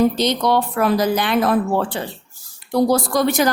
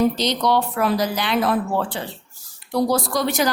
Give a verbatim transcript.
take off from the land on water। तुमको उसको भी चला